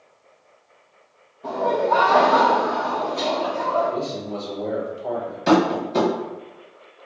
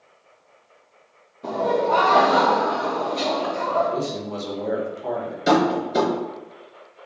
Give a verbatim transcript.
Wilson was aware of the tornado.